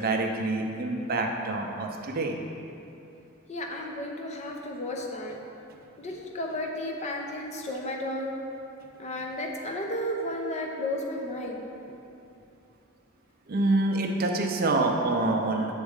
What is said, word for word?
directly impact on us today. Yeah, I'm going to have to watch that. Did it cover the Pantheon storm at all? And that's another one that blows my mind. Mm, it touches uh, on